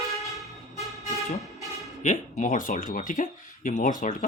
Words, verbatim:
बच्चों ये मोहर सॉल्ट होगा, ठीक है, ये मोहर सॉल्ट का